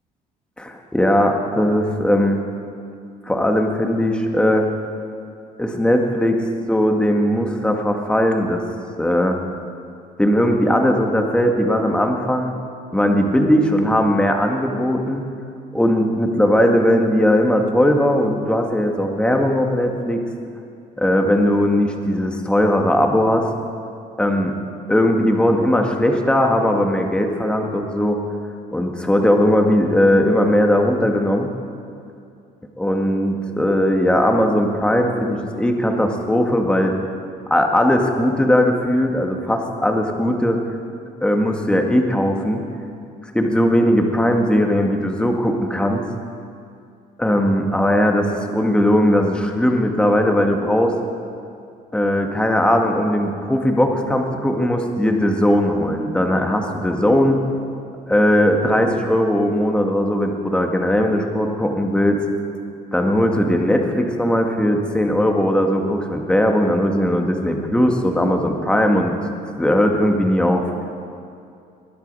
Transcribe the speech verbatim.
Ja, das ist, ähm vor allem finde ich, äh, ist Netflix so dem Muster verfallen, dass äh, dem irgendwie alles unterfällt. Die waren am Anfang, waren die billig und haben mehr angeboten. Und mittlerweile werden die ja immer teurer und du hast ja jetzt auch Werbung auf Netflix, äh, wenn du nicht dieses teurere Abo hast. Ähm, irgendwie, die wurden immer schlechter, haben aber mehr Geld verlangt und so. Und es wurde ja auch immer, wie, äh, immer mehr darunter genommen. Und äh, ja, Amazon Prime finde ich ist eh Katastrophe, weil a- alles Gute da gefühlt, also fast alles Gute, äh, musst du ja eh kaufen. Es gibt so wenige Prime-Serien, die du so gucken kannst. Ähm, aber ja, das ist ungelogen, das ist schlimm mittlerweile, weil du brauchst, äh, keine Ahnung, um den Profi-Boxkampf zu gucken, musst du dir The Zone holen. Dann hast du The Zone, äh, dreißig Euro im Monat oder so, wenn, oder generell, wenn du Sport gucken willst. Dann holst du dir Netflix nochmal für zehn Euro oder so, guckst mit Werbung, dann holst du dir noch Disney Plus und Amazon Prime und der hört irgendwie nie auf.